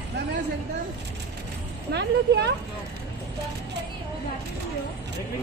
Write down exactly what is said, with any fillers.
ma'am यहाँ centre ma'am लोग क्या